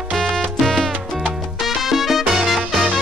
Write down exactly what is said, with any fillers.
(no speech)